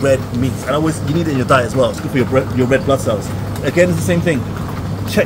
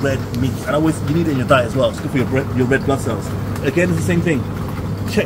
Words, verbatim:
red meat, and always you need it in your diet as well. It's good for your red, your red blood cells. Again, it's the same thing. Check